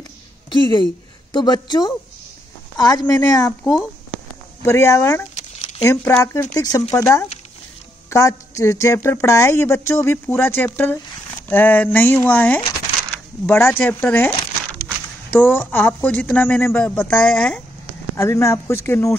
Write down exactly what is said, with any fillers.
की गई। तो बच्चों, आज मैंने आपको पर्यावरण एवं प्राकृतिक संपदा का चैप्टर पढ़ाया है। ये बच्चों अभी पूरा चैप्टर नहीं हुआ है, बड़ा चैप्टर है, तो आपको जितना मैंने बताया है अभी मैं आपको इसके नोट्स